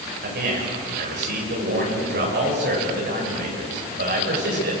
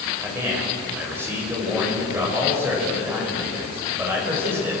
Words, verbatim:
Again, I received the warning to drop all search of the time readers, but I persisted